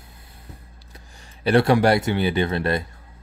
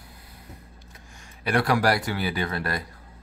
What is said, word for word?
It'll come back to me a different day.